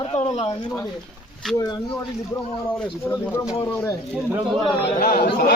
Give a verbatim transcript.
ಅಂಗನವಾಡಿ ಅಂಗನವಾಡಿ ಇಬ್ಬರು ಮೂರವ್ರೆ ಸ್ಕೂಲ್ ಇಬ್ಬರು ಮೂರವ್ರೆ